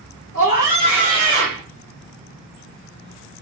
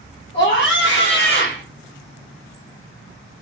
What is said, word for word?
(no speech)